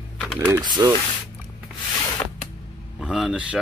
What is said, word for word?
Next up, behind the shot.